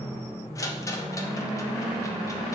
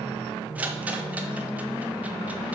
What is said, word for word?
(no speech)